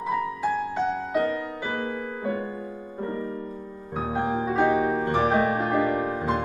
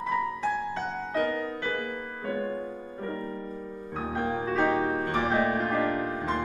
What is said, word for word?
(no speech)